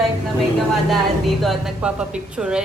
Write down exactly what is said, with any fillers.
Time na may kamadaan dito at nagpapapicture